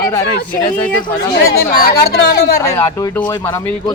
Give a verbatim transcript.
అటు ఇటు పోయి మన మీద